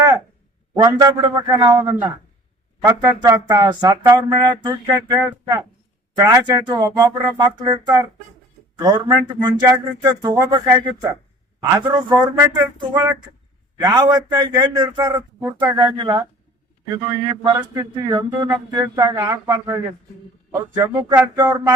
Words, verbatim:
ಒಂದ ಬಿಡ್ಬೇಕ ನಾವ್ ಅದನ್ನ ಮತ್ತ ಸತ್ತವ್ರ ಮೇಲೆ ತುಕ್ಕಿ ತ್ರಾಸ ಆಯ್ತು. ಒಬ್ಬೊಬ್ಬರ ಮಕ್ಳು ಇರ್ತಾರ, ಗೌರ್ಮೆಂಟ್ ಮುಂಜಾಗ್ರತೆ ತಗೋಬೇಕಾಗಿತ್ತ. ಆದ್ರೂ ಗೌರ್ಮೆಂಟ್ ತಗೊಳಕ್ ಯಾವತ್ತಾಗ ಏನ್ ಇರ್ತಾರ ಗುರ್ತಾಗಿಲ್ಲ. ಇದು ಈ ಪರಿಸ್ಥಿತಿ ಎಂದೂ ನಮ್ ದೇಶದಾಗ ಆಗ್ಬಾರ್ದಾಗಿತ್ತು. ಅವ್ರು ಜಮ್ಮು ಕಾಶ್ಮೀರ